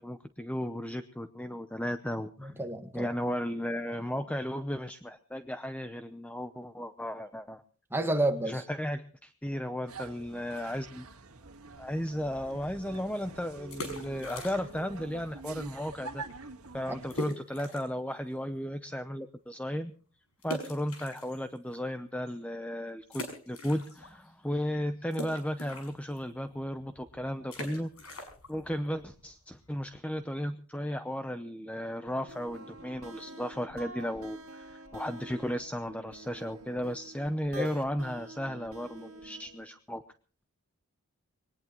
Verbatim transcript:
ممكن تجيبه بروجكت واثنين وثلاثة و... طبعا طبعا. يعني هو الموقع الويب مش محتاجة حاجة غير إن هو عايز ألعب مش بس. محتاجة حاجة كتير. هو أنت ال- عايز عايز وعايز العملاء، أنت ال- هتعرف تهندل يعني حوار المواقع ده. فأنت بتقول أنتوا ثلاثة، لو واحد يو أي ويو إكس هيعمل لك الديزاين، واحد فرونت هيحول لك الديزاين ده ل- الكود لكود، والتاني بقى الباك هيعمل لكم شغل الباك ويربط والكلام ده كله. ممكن بس المشكلة اللي تواجهكم شوية حوار ال- الرافع والدومين والاستضافة والحاجات دي، لو لو حد فيكم لسه ما درستهاش أو كده، بس يعني اقروا عنها، سهلة برضه، مش مش ممكن.